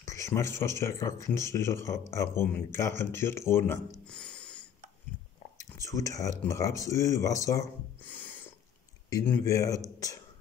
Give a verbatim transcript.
Geschmacksverstärker, künstliche Aromen, garantiert ohne. Zutaten: Rapsöl, Wasser, Invertbrennstoff,